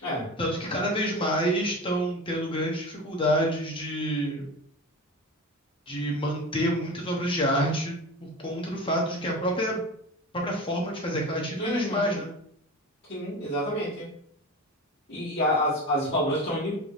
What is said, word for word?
É, Tanto que cada vez mais estão tendo grandes dificuldades de, de manter muitas obras de arte por conta do fato de que a própria, própria forma de fazer aquela arte não existe mais, uhum. né? Sim, exatamente. E, e as, as obras estão indo